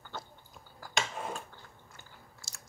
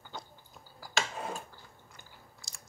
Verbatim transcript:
(no speech)